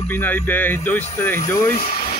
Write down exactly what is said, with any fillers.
Pinaí B R duzentos e trinta e dois.